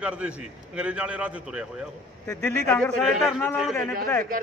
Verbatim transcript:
ਕਰਦੇ ਸੀ ਅੰਗਰੇਜ਼ਾਂ ਵਾਲੇ ਰਾਹ ਤੇ ਤੁਰਿਆ ਹੋਇਆ ਉਹ ਤੇ ਦਿੱਲੀ ਕਾਂਗਰਸ ਵਾਲੇ ਧਰਨਾ ਲਾਉਣ ਗਏ ਨੇ ਵਿਧਾਇਕ।